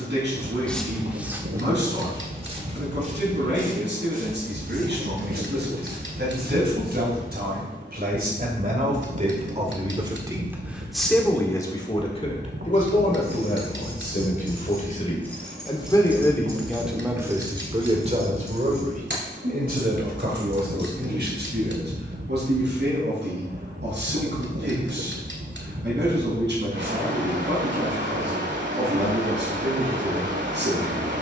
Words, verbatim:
predictions will exceed most time. And the contemporaneous evidence is very strong and explicit that he did fulfill the time, place, and manner of the death of Louis the fifteenth several years before it occurred. He was born at Tournai in seventeen forty-three, and very early began to manifest his brilliant talents for roguery. An incident of Cagliostro's English experience was the affair of the arsenical pigs, a notice of which may be found in the public catechism of London of September the third, seventeen